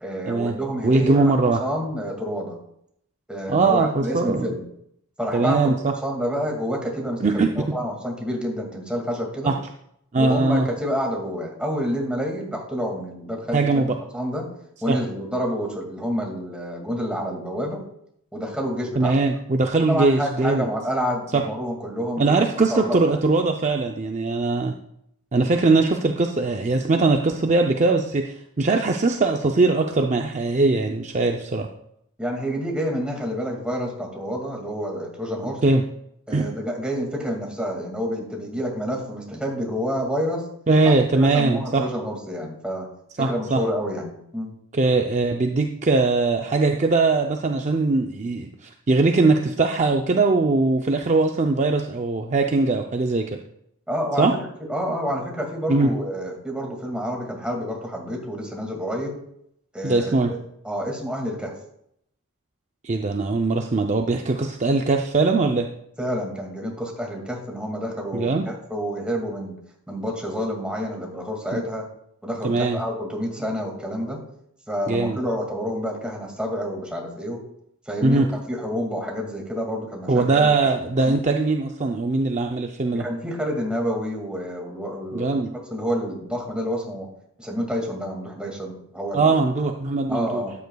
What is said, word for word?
آه، تمام، وانهم يهتجموا ويهجموا على مرة واحدة. حصان آه، طروادة. آه، اللي اه، هو زي اسم حصان. الفيلم. فراح بعتوا تمام، صح. الحصان ده بقى جواه كتيبه مستخبيه، هو طبعا هو حصان كبير جدا، تمثال خشب كده. صح. اه، وهم اه، آه. كتيبه قاعده جواه. اول الليل ما ليل راح طلعوا من الباب خلفي هاجموا كده بقى. الحصان ده، صح. ونزلوا ضربوا اللي هم الجنود اللي على البوابه، ودخلوا الجيش بتاعهم. تمام، ودخلوا طبعا الجيش هاج- هاجموا على جامد. القلعه، صح. دمروهم كلهم، انا عارف قصة وانتصر بقى. طر- طروادة فعلا، يعني انا انا فاكر ان انا شفت القصة، يعني سمعت عن القصة دي قبل كده، بس مش عارف، حاسسها اساطير اكتر ما هي حقيقية، يعني مش عارف صراحة. يعني هي دي جايه منها، خلي بالك، الفيروس بتاع طروادة اللي هو تروجان هورس. اوكي. آه، ده جا- جاي من فكره من نفسها، يعني هو بي- انت بيجي لك ملف مستخبي جواه فيروس. ايه، عشان كده تمام، سموها صح. تروجان هورس يعني، ففكره صح، مشهوره صح. قوي يعني. مم. اوكي، آه، بيديك آه، حاجة كده مثلا عشان ي- يغريك انك تفتحها وكده، وفي الاخر هو اصلا فيروس او هاكينج او حاجة زي كده. اه وعلى صح؟ فكره في اه اه وعلى فكره في امم برضو آه، في برضو فيلم عربي كان حربي برضو حبيته، ولسه نازل قريب. ده اه, اسمه ايه؟ آه اسمه اهل الكهف. ايه ده؟ انا اول مرة اسمع ده. هو بيحكي قصة آل الكهف فعلا ولا ايه؟ فعلا كان جايبين قصه اهل الكهف، ان هم دخلوا بجد؟ الكهف وهربوا من من بطش ظالم معين الامبراطور ساعتها. ودخلوا الكهف تمام. قعدوا ثلاثمائة سنه والكلام ده. فلما جامد. طلعوا اعتبروهم بقى الكهنه السبع ومش عارف ايه. فاهمني، مهم. وكان في حروب وحاجات زي كده برضو، كانت هو مشاهد ده حلوه يعني. ده مم. انتاج مين اصلا، او مين اللي عامل الفيلم ده؟ كان في خالد النبوي و- وال- جامد. والشخص اللي هو الضخم ده اللي هو اسمه، بيسموه تايسون، ده ممدوح تايسون هو ال... اه، ممدوح، محمد اه اه ممدوح.